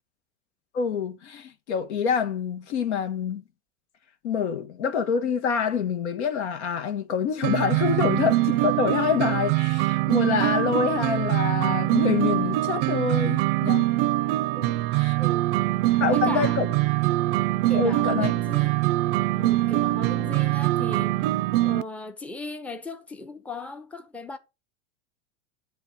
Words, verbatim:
Ừ, kiểu, ý là khi mà mở double tutti ra thì mình mới biết là, à, anh ấy có nhiều bài không nổi thật, chỉ có nổi hai bài, một là "Á lôi", hai là "Người miền nhúng chất" thôi. Dạo Với gần đây cả cậu kể ừ, cả cậu Hòa nói. Minzy ừ, kể cả Hòa Minzy nhá, thì, ờ, chị ấy ngày trước chị cũng có các cái bài